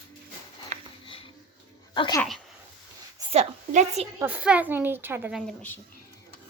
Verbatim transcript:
Okay, so let's see. But first, I need to try the vending machine.